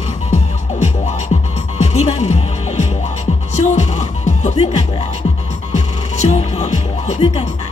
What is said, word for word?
にばんショート小深田ショート小深田